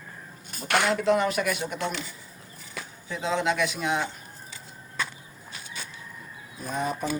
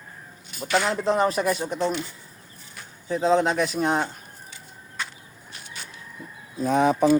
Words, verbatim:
Butang na bitaw na usa guys og katong sa tawag na guys nga nga pang